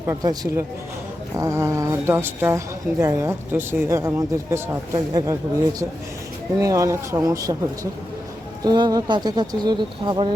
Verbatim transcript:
কথা ছিল দশটা জায়গা, তো সে আমাদেরকে সাতটা জায়গা ঘুরিয়েছে। তিনি অনেক সমস্যা হয়েছে। তো কাছাকাছি যদি খাবারের